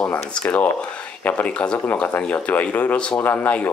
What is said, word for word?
そうなんですけど、やっぱり家族の方によってはいろいろ相談内容